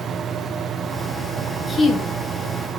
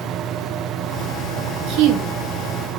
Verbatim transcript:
Q.